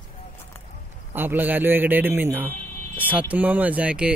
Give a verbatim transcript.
आप लगा लो एक डेढ़ महीना सातवां में जाके